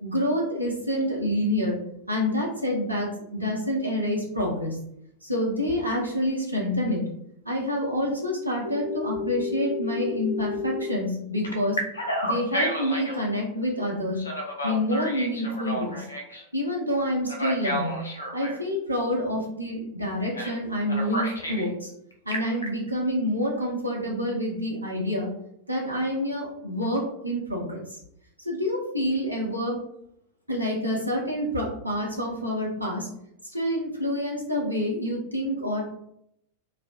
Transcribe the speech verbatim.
Growth isn't linear, and that setbacks doesn't erase progress. So they actually strengthen it. I have also started to appreciate my imperfections because they help Hey, me Michael. connect with others Set up in about more thirty-eight silver meaningful dollar ways. pancakes Even though I'm and still a gallon learning, of I syrup, feel proud of the and direction I'm and a moving fresh T V. towards, and I'm becoming more comfortable with the idea that I'm a work in progress. So, do you feel ever like a certain pro- parts of our past still influence the way you think or